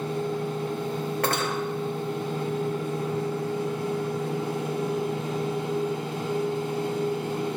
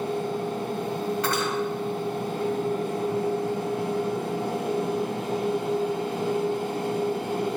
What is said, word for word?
(no speech)